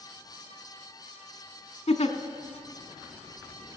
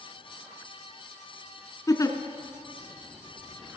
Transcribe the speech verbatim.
(no speech)